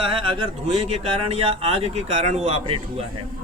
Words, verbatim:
है, अगर धुएं के कारण या आग के कारण वो ऑपरेट हुआ है।